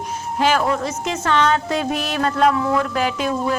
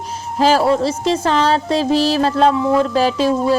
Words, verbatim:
है और उसके साथ भी मतलब मोर बैठे हुए --